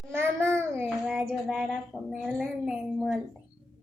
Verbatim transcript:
Mamá me va a ayudar a ponerla en el molde.